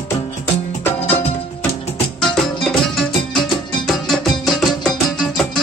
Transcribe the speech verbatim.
(no speech)